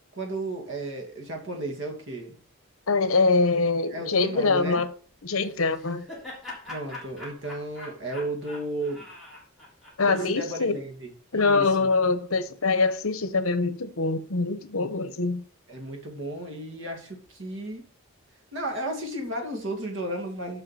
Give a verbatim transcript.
Quando é japonês é o quê? É, é, É outro nome, né? J-drama. J-drama. Pronto. Então é o do Alice Alice? Neverland. Isso. Pronto, esse daí eu assisti também, muito bom, muito bom, assim. É muito bom e acho que. Não, eu assisti vários outros doramas, mas